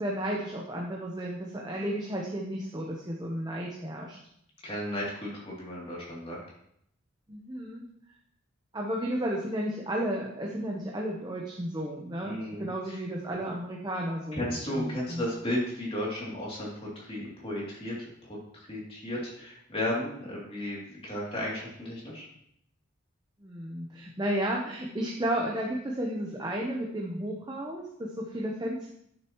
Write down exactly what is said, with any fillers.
sehr neidisch auf andere sind. Das erlebe ich halt hier nicht so, dass hier so 'n Neid herrscht. Keine Neidkultur, wie man in Deutschland sagt. Mhm. Aber wie gesagt, es sind ja nicht alle es sind ja nicht alle Deutschen so, ne? Mhm. Genauso wie das alle Amerikaner so Kennst du sind, kennst du ne? das Bild, wie Deutsche im Ausland porträ poetriert porträtiert werden, äh, wie wie Charaktereigenschaften technisch? Hm, na ja, ich glau da gibt es ja dieses eine mit dem Hochhaus, das so viele Fenster